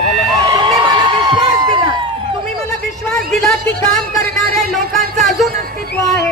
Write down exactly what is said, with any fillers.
तुम्ही मला विश्वास दिला तुम्ही मला विश्वास दिला की काम करणाऱ्या लोकांचं अजून अस्तित्व आहे.